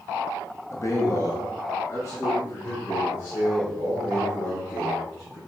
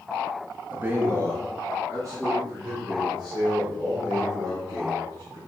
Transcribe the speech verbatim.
being law absolutely prohibited the sale of all native American game should be